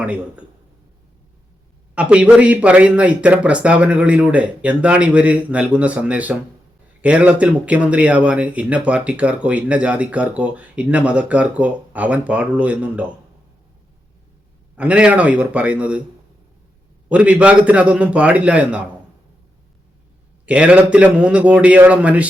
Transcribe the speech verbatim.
ഇവർക്ക്. അപ്പോൾ ഇവർ ഈ പറയുന്ന ഇത്തരം പ്രസ്താവനകളിലൂടെ എന്താണ് ഇവർ നൽകുന്ന സന്ദേശം? കേരളത്തിൽ മുഖ്യമന്ത്രിയാവാൻ ഇന്ന പാർട്ടിക്കാർക്കോ ഇന്ന ജാതിക്കാർക്കോ ഇന്ന മതക്കാർക്കോ ആവാൻ പാടുള്ളൂ എന്നുണ്ടോ? അങ്ങനെയാണോ ഇവർ പറയുന്നത്? ഒരു വിഭാഗത്തിന് അതൊന്നും പാടില്ല എന്നാണോ? കേരളത്തിലെ മൂന്ന് കോടിയോളം മനുഷ്യ